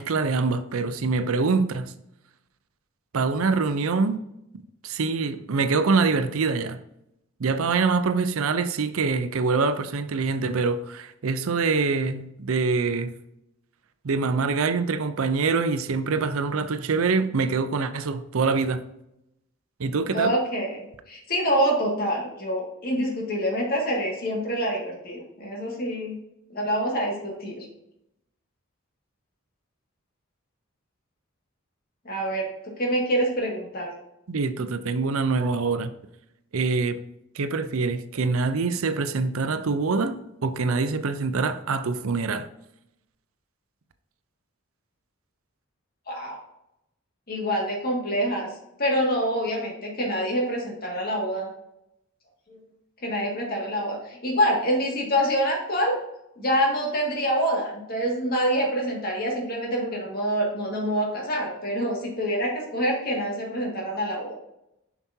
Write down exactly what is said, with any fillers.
mezcla de ambas, pero si me preguntas, para una reunión, sí, me quedo con la divertida ya. Ya para vainas más profesionales sí que, que vuelva a la persona inteligente, pero eso de, de, de mamar gallo entre compañeros y siempre pasar un rato chévere, me quedo con eso toda la vida. ¿Y tú qué tal? Ok. Sí, no, total. Yo indiscutiblemente seré siempre la divertida. Eso sí, no lo vamos a discutir. A ver, ¿tú qué me quieres preguntar? Listo, te tengo una nueva ahora. Eh, ¿qué prefieres? ¿Que nadie se presentara a tu boda o que nadie se presentara a tu funeral? Wow. Igual de complejas, pero no, obviamente, que nadie se presentara a la boda, que nadie presentara la boda. Igual, en mi situación actual ya no tendría boda, entonces nadie se presentaría simplemente porque no me, voy- no, no me voy a casar, pero si tuviera que escoger, que nadie se presentaran a la boda.